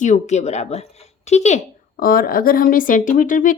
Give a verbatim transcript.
Cube के बराबर। ठीक है, और अगर हमने सेंटीमीटर में